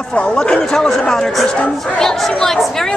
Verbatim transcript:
What can you tell us about her, Kristen? Yeah, she likes very